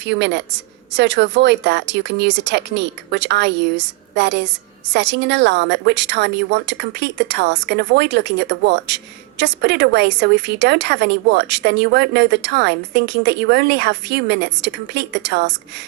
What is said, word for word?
few minutes, so to avoid that you can use a technique which I use, that is, setting an alarm at which time you want to complete the task and avoid looking at the watch. Just put it away so if you don't have any watch then you won't know the time, thinking that you only have few minutes to complete the task.